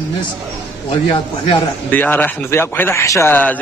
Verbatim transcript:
الناس وهذه هذه راح هذه راح حشا